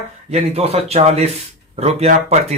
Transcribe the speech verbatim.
यानी दो सौ चालीस रुपया प्रति